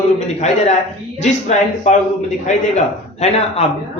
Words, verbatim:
group में दिखाई दे रहा है, जिस प्राइम के पावर ग्रुप में दिखाई देगा है ना, आप